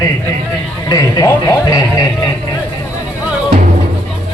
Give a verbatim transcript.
Hey, hey, hey, hey, hey, hey, hey, hey.